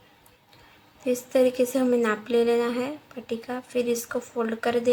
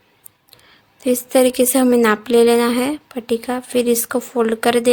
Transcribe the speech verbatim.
तो इस तरीके से हमें नाप ले लेना है पट्टी का। फिर इसको फोल्ड कर दे